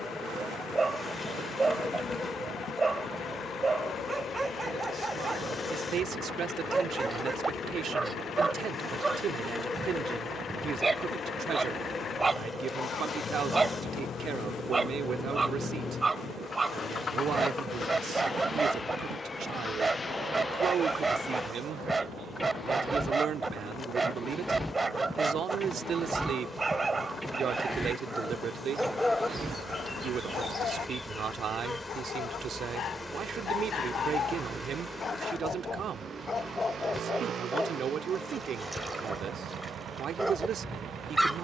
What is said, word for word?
His face expressed attention and expectation, intent but timid and cringing. He is a perfect treasure. I'd give him twenty thousand to take care of for me without a receipt. Oh, I've regrets. He is a perfect child. A crow could deceive him. Yet he is a learned man, would you believe it? His honor is still asleep, he articulated deliberately. You are the proper speaker, not I, he seemed to say. Why should Dmitri break in on him if she doesn't come? Speak, I want to know what you are thinking. All this. While he was listening, he could not